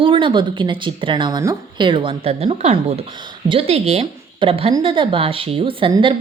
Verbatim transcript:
ಪೂರ್ಣ ಬದುಕಿನ ಚಿತ್ರಣವನ್ನು ಹೇಳುವಂಥದ್ದನ್ನು ಕಾಣ್ಬೋದು. ಜೊತೆಗೆ ಪ್ರಬಂಧದ ಭಾಷೆಯು ಸಂದರ್ಭ